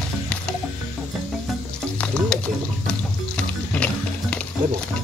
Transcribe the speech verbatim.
Đúng rồi. Đấy rồi.